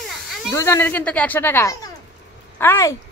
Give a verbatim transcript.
দুজনের কিন্তু একশো টাকা। আয়